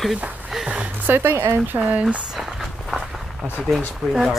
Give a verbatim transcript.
So ito yung entrance. Ah, so ito yung spring garden.